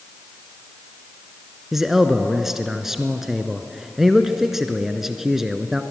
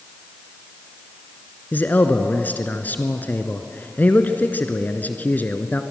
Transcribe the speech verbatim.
His elbow rested on a small table, and he looked fixedly at his accuser without